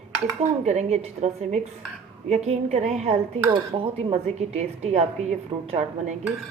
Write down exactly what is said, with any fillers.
इसको हम करेंगे अच्छी तरह से मिक्स। यकीन करें हेल्थी और बहुत ही मज़े की टेस्टी आपकी ये फ्रूट चाट बनेगी।